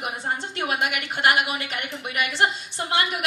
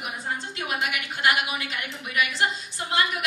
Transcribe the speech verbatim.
गर्न चाहन्छौँ। त्योभन्दा अगाडि खदा लगाउने कार्यक्रम भइरहेको छ। सम्मानको